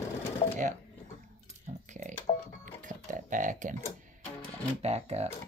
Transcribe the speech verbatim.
Yep. Okay, cut that back and let me back up.